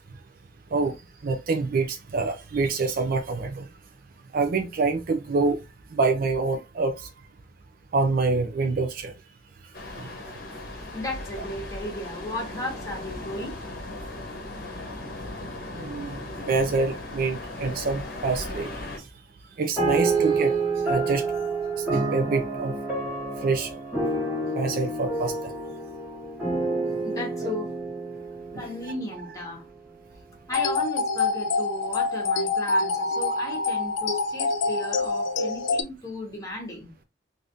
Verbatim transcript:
Oh, nothing beats the beats a summer tomato. I've been trying to grow by my own herbs on my windowsill. That's a great idea. What herbs are you growing? Basil, mint, and some parsley. It's nice to get uh, just snip a bit of fresh basil for pasta. That's so convenient. uh, I always forget to water my plants, so I tend to steer clear of anything too demanding.